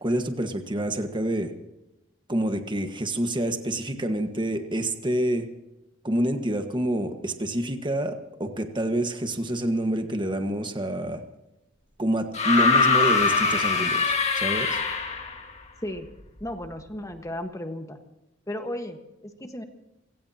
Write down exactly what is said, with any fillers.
¿Cuál es tu perspectiva acerca de como de que Jesús sea específicamente este, como una entidad como específica o que tal vez Jesús es el nombre que le damos a como a lo mismo de distintos ángulos, ¿sabes? Sí, no, bueno, es una gran pregunta. Pero oye, es que se me,